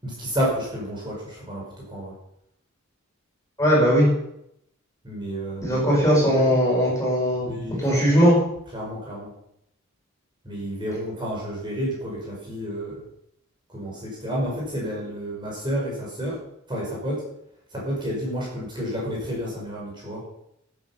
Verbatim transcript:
Parce qu'ils savent que je fais le bon choix, tu vois? Je fais pas n'importe quoi, en vrai. Ouais, bah oui. Mais heu, Ils ont mais ouais, confiance en en ton en oui, ton clairement, jugement. clairement, clairement. Mais ils verront enfin, je je verrai du coup avec la fille, heu, comment c'est et cetera. Mais en fait, c'est la le ma sœur et sa sœur, enfin et sa pote, sa pote qui a dit: «Moi je peux» parce que je la connais très bien sa meilleure amie, tu vois?